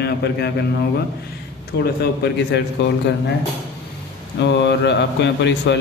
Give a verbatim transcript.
यहाँ पर क्या करना होगा, थोड़ा सा ऊपर की साइड स्क्रॉल करना है और आपको यहाँ पर इस वाले